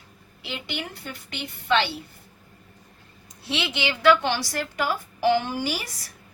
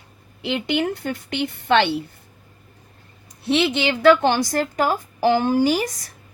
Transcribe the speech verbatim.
eighteen fifty-five. He gave the concept of omnis